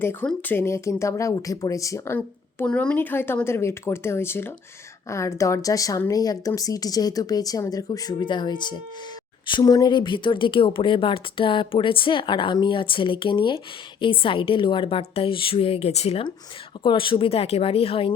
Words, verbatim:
দেখুন ট্রেনে কিন্তু আমরা উঠে পড়েছি। পনেরো মিনিট হয়তো আমাদের ওয়েট করতে হয়েছিল, আর দরজার সামনেই একদম সিট যেহেতু পেয়েছি আমাদের খুব সুবিধা হয়েছে। সুমনের এই ভেতর দিকে ওপরের বার্থটা পড়েছে, আর আমি আর ছেলেকে নিয়ে এই সাইডে লোয়ার বার্থটায় শুয়ে গেছিলাম। কোনো অসুবিধা একেবারেই হয়নি।